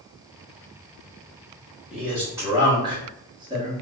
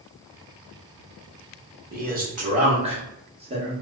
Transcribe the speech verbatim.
He is drunk, said